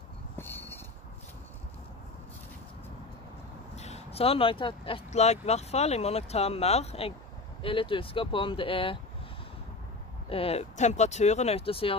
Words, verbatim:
Så nå har jeg tatt ett lag i hvert fall. Jeg må nok ta mer. Jeg er litt usikker på om det er eh, temperaturen ute som gjør